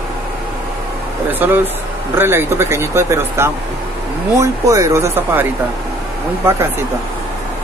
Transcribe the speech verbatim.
Pero solo es un relevito pequeñito, pero está muy poderosa esta pajarita, muy bacancita.